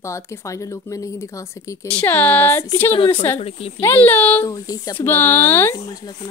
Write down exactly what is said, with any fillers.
बाद के final look में नहीं दिखा सकी कि पीछे थोड़े क्लिप। हेलो तो यही सब